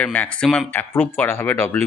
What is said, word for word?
maximum approve করা হবে W